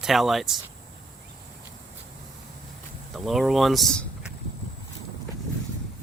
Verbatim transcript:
tail lights. The lower ones